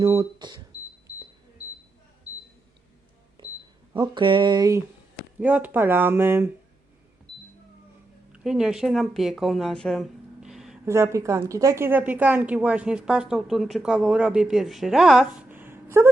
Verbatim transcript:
minut. Ok. I odpalamy. I niech się nam pieką nasze zapiekanki. Takie zapiekanki właśnie z pastą tuńczykową robię pierwszy raz.